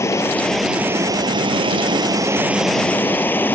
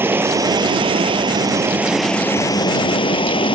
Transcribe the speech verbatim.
(no speech)